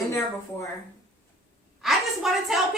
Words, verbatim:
been there before. I just want to tell people